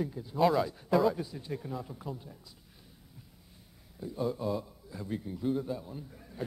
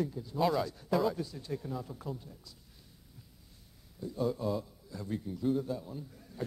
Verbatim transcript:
think it's nonsense. All right. They're all right. obviously taken out of context. Uh, uh, have we concluded that one?